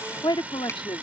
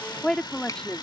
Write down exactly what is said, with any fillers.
quite a collection of